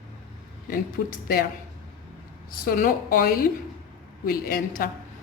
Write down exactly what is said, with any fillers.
and put there so no oil will enter.